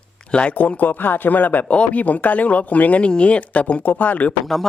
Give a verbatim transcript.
หลายคนกลัวพลาดใช่ไหมล่ะแบบโอ้พี่ผมกล้าเลี้ยงหรอผมอย่างนั้นอย่างนี้แต่ผมกลัวพลาดหรือผมทำ